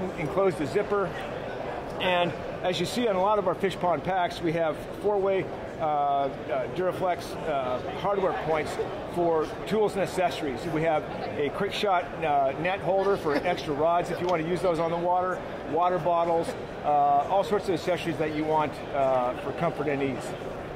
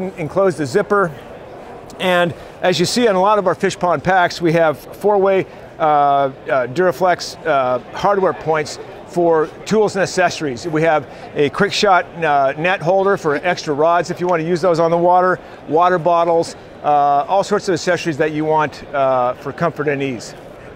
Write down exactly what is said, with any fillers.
Enclose the zipper, and as you see on a lot of our fish pond packs, we have four-way uh, uh, Duraflex uh, hardware points for tools and accessories. We have a quick shot uh, net holder for extra rods if you want to use those on the water, water bottles, uh, all sorts of accessories that you want uh, for comfort and ease.